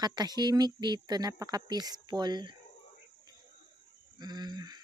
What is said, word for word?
napakatahimik dito, napaka peaceful. Mm.